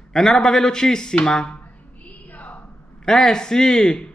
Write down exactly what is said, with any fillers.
È una roba velocissima. Eh sì.